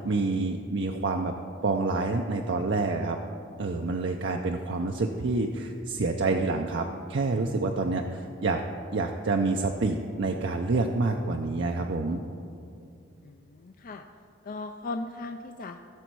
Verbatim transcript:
มีมีความแบบปองร้ายในตอนแรกครับเออมันเลยกลายเป็นความรู้สึกที่เสียใจทีหลังครับแค่รู้สึกว่าตอนเนี้ยอยากอยากจะมีสติในการเลือกมากกว่านี้ครับผมค่ะก็ค่อนข้างที่จะ